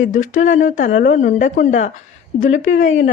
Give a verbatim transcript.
దుష్టులను తనలో నుండకుండా దులిపివేయున